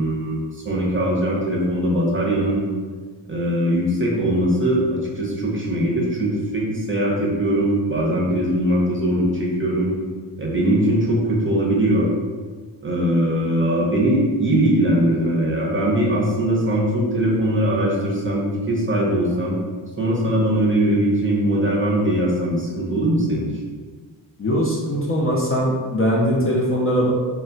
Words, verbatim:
Sonraki alacağım telefonda bataryanın e, yüksek olması açıkçası çok işime gelir. Çünkü sürekli seyahat yapıyorum. Bazen priz bulmakta zorluk çekiyorum. E, benim için çok kötü olabiliyor. E, beni iyi bilgilendirdin Aya ya. Ben bir aslında Samsung telefonları araştırsam, fikir sahibi olsam, sonra sana bana önerebileceğin bir model var mı diye yazsam bir sıkıntı olur mu senin için? Yok, sıkıntı olmaz. Sen beğendiğin telefonlara